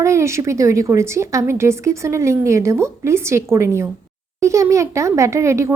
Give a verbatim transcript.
Recipe তৈরি করেছি, আমি ডেসক্রিপশনে লিঙ্ক দিয়ে দেবো, প্লিজ চেক করে নিও। এদিকে আমি একটা ব্যাটার রেডি